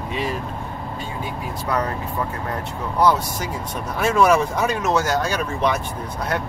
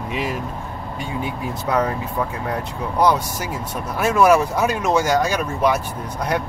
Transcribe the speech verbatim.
in, be unique, be inspiring, be fucking magical. Oh, I was singing something. I don't even know what I was. I don't even know what that. I gotta rewatch this. I have